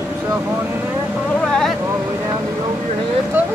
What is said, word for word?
Yourself on in there. All right. All the way down to over your head.